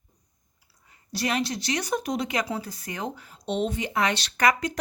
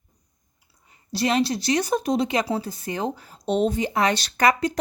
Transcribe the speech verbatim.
Diante disso tudo que aconteceu, houve as capitanias